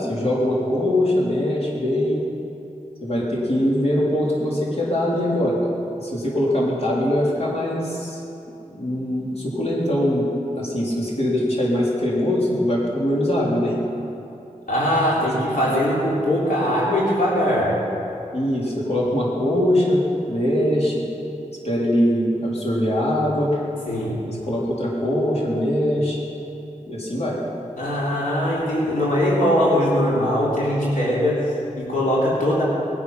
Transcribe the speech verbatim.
Você joga uma coxa, mexe bem. Você vai ter que ver no ponto que você quer dar ali agora. Se você colocar muita água, ele vai ficar mais hum, suculentão. Assim, se você quiser deixar ele mais cremoso, você vai pôr menos água, né? Ah, tem que ir fazendo com pouca água e devagar. Isso, você coloca uma coxa, mexe, espera ele absorver a água, Sim. você coloca outra coxa, mexe, e assim vai. Ah, entendi. Não é igual ao arroz normal que a gente pega e coloca toda